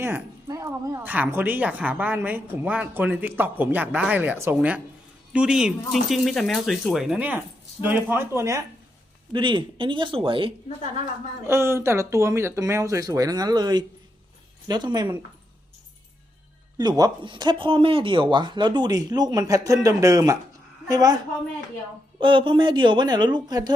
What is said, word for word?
เนี่ยไม่ออกไม่ออกถามคนที่อยากหาบ้านไหมผมว่าคนใน ติ๊กต็อก ผมอยากได้เลยอะทรงเนี้ยดูดิจริงๆมีแต่แมวสวยๆนะเนี่ยโดยเฉพาะตัวเนี้ยดูดิไอ้นี่ก็สวยหน้าตาน่ารักมากเลยเออแต่ละตัวมีแต่ตัวแมวสวยๆทั้งนั้นเลยแล้วทำไมมันหรือว่าแค่พ่อแม่เดียววะแล้วดูดิลูกมันแพทเทิร์นเดิมๆอ่ะใช่ปะพ่อแม่เดียวเออพ่อแม่เดียววะเนี่ยแล้วลูกแพทเทิร์น